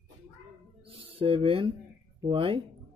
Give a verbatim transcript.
seven Y